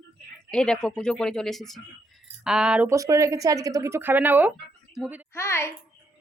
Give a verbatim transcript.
এই দেখো পুজো করে চলে এসেছি আর উপোস করে রেখেছে, আজকে তো কিছু খাবে না ও। Movie high